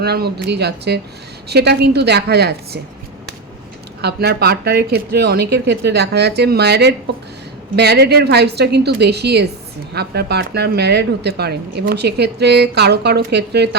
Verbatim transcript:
ওনার মধ্যে দিয়ে যাচ্ছে সেটা কিন্তু দেখা যাচ্ছে। আপনার পার্টনারের ক্ষেত্রে, অনেকের ক্ষেত্রে দেখা যাচ্ছে ম্যারেড ম্যারেডের ভাইবসটা কিন্তু বেশি এসছে। আপনার পার্টনার ম্যারেড হতে পারেন এবং সেক্ষেত্রে কারো কারো ক্ষেত্রে